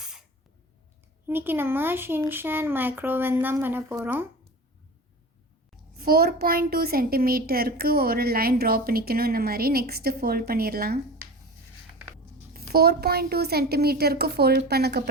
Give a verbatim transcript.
இன்றைக்கி நம்ம Shinchan microwave தான் பண்ண போகிறோம். ஃபோர் பாயிண்ட் டூ சென்டிமீட்டருக்கு ஒரு லைன் ட்ரா பண்ணிக்கணும். இந்த மாதிரி நெக்ஸ்ட்டு ஃபோல்ட் பண்ணிடலாம். ஃபோர் பாயிண்ட் டூ சென்டிமீட்டருக்கு ஃபோல்ட் பண்ணக்கப்புறம்